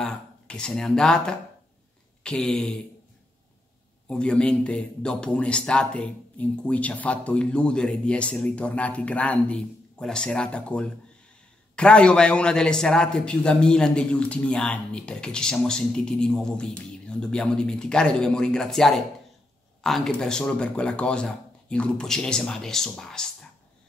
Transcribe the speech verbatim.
che se n'è andata, che ovviamente dopo un'estate in cui ci ha fatto illudere di essere ritornati grandi, quella serata col Craiova è una delle serate più da Milan degli ultimi anni, perché ci siamo sentiti di nuovo vivi. Non dobbiamo dimenticare, dobbiamo ringraziare anche per solo per quella cosa il gruppo cinese, ma adesso basta.